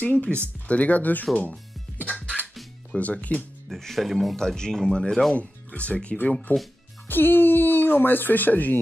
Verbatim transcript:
simples, tá ligado? Deixa eu... coisa aqui, deixar ele montadinho, maneirão. Esse aqui veio um pouquinho mais fechadinho.